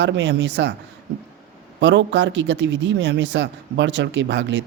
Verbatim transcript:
में हमेशा परोपकार की गतिविधि में हमेशा बढ़ चढ़ के भाग लेते